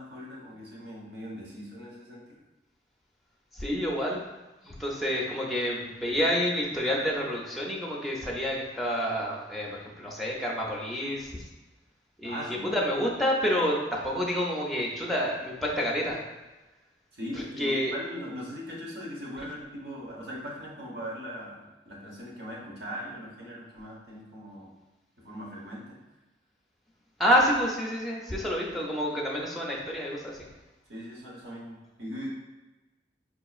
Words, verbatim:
Como que soy medio indeciso en ese sentido. Sí, igual. Entonces, como que veía ahí el historial de reproducción y como que salía que estaba, eh, por ejemplo, no sé, Karma Police. Y ah, dije, puta, me gusta, pero tampoco digo como que, chuta, me impacta caleta. Sí, porque, no, no sé si cacho eso de que se puede ver tipo, o sea, hay páginas como para ver la, las canciones que más escuchar y los géneros que más tenés como de forma frecuente. Ah, sí, pues sí, sí, sí, sí, eso lo he visto, como que también te suben a historias y cosas así. Sí, sí, eso, eso mismo. Y